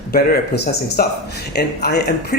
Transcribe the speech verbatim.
better at processing stuff. And I am pretty